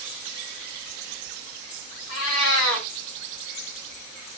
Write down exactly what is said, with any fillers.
(no speech)